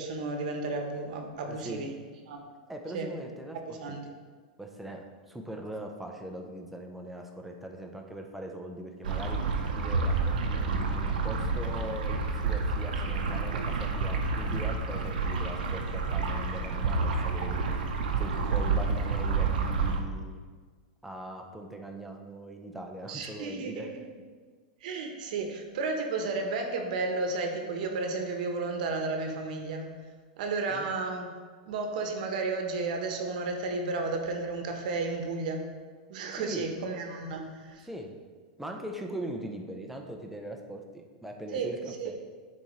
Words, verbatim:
possono diventare abu- ab- Sì. abusivi, diciamo. Eh, però secondo me il Sì, teletrasporto abusanti. può essere super facile da utilizzare in maniera scorretta, ad esempio anche per fare soldi, perché magari ti devi trasportare in un posto X qualsiasi, lontano da casa tua, quindi qualcosa e ti trasporti a casa, non devi andare a sapere se tipo il Bagnamedia a Ponte Cagnano in Italia, non so come dire. Sì. Sì, però tipo sarebbe anche bello, sai, tipo io per esempio vivo lontana dalla mia famiglia. Sì. Allora, boh, così magari oggi, adesso con un'oretta libera vado a prendere un caffè in Puglia, così, con Sì, mia nonna. sì, ma anche cinque minuti liberi, tanto ti teletrasporti, vai a prendere il Sì, caffè. sì.